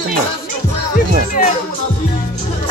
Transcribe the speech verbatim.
Come on. Come on.